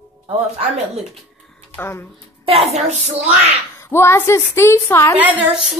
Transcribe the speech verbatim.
Oh, I meant Luke. Um. Feather slap. Well, I said Steve slap. Feather slap.